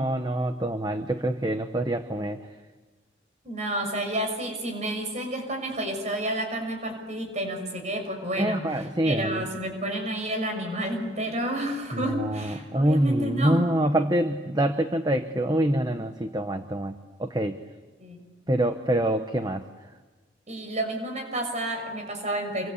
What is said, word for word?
No, no, todo mal. Yo creo que no podría comer. No, o sea, ya si, si me dicen que es conejo y yo sé ya la carne partidita y no sé qué, pues bueno, Epa, pero si sí. me ponen ahí el animal entero, No, obviamente uy, no. no, aparte de darte cuenta de que, uy, no, no, no, sí, todo mal, todo mal. Ok, Sí. pero, pero, ¿qué más? Y lo mismo me pasa, me pasaba en Perú.